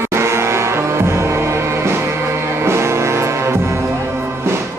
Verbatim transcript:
(no speech)